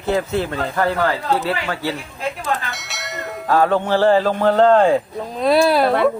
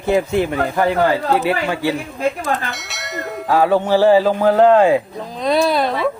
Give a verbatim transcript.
เค เอฟ ซีมาเนี่ยถ้าได้หน่อยเด็กๆมากินอ่าลงมือเลยลงมือเลยลงมือ